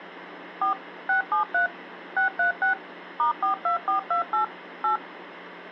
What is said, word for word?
(no speech)